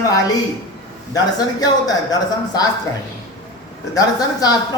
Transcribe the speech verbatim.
वाली। दर्शन क्या होता है? दर्शन शास्त्र है। तो दर्शन शास्त्रों